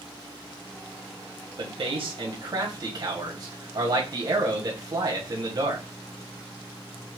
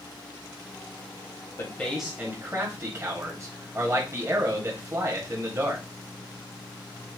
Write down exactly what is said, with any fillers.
But base and crafty cowards are like the arrow that flieth in the dark.